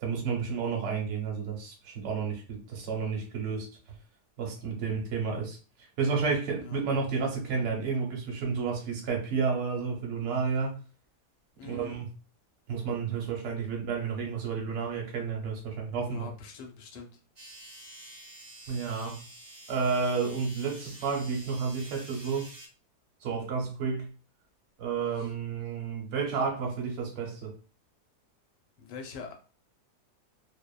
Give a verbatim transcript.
Da muss man bestimmt auch noch eingehen. Also das ist bestimmt auch noch nicht, das ist auch noch nicht gelöst, was mit dem Thema ist. Höchstwahrscheinlich wird man noch die Rasse kennenlernen. Irgendwo gibt es bestimmt sowas wie Skypiea oder so für Lunaria. Mhm. Oder muss man höchstwahrscheinlich, werden wir noch irgendwas über die Lunaria kennenlernen, höchstwahrscheinlich. Hoffen wir. Ja, bestimmt, bestimmt. Ja. Äh, und die letzte Frage, die ich noch an dich hätte, so, so auf ganz quick. Ähm, welche Art war für dich das Beste? Welche